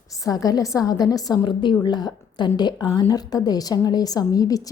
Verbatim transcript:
സകല സാധന സമൃദ്ധിയുള്ള തൻ്റെ ആനർത്ത ദേശങ്ങളെ സമീപിച്ച്